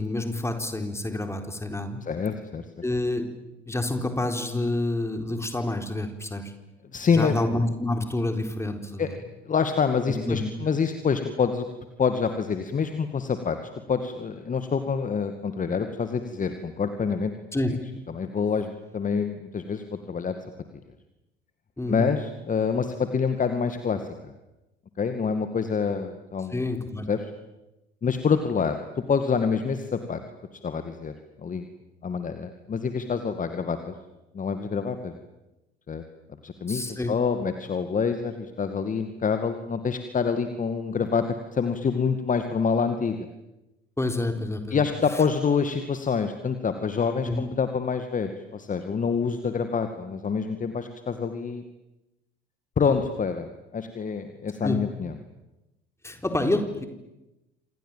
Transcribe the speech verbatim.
mesmo fato sem sem gravata, sem nada, Certo, certo, certo. eh, já são capazes de de gostar mais de ver, percebes? Sim, Já dá uma não uma abertura diferente é, lá está, mas isso depois mas isso depois tu podes tu podes já fazer isso, mesmo com sapatos, tu podes, eh, não estou con a contrariar o que estás a dizer, concordo plenamente com o que tu dizes. Eu sim. também vou às também muitas vezes vou trabalhar de sapatilhas, mas, Uhum. hã, uma sapatilha um bocado mais clássica, ok? Não é uma coisa tão Sim, claro. percebes? Mas por outro lado, tu podes usar na mesma esse sapato que eu te estava a dizer, ali, à maneira, mas em vez de estares a levar gravatas, não leves gravatas, percebes? Leves a camisa Sim. só, metes só o blazer e estás ali impecável, não tens que estar ali com gravata, que isso é um estilo muito mais formal à antiga. Pois é, pois é, pois E acho que dá para as é. duas situações, tanto dá para jovens como dá para mais velhos, ou seja, o não uso da gravata, mas ao mesmo tempo acho que estás ali pronto para, acho que é essa é a minha Sim. opinião. Opa, eu